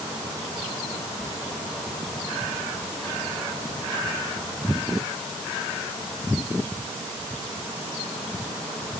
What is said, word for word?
(no speech)